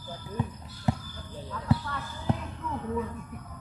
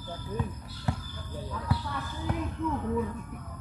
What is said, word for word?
Apa sih itu?